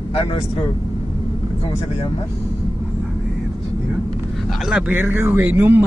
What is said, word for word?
a nuestro, ¿cómo se le llama? A la verga, güey, no mames.